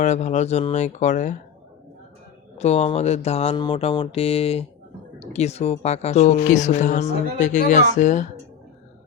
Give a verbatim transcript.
করে ভালোর জন্যই করে। তো আমাদের ধান মোটামুটি কিছু পাকা, তো কিছু ধান পেকে গেছে।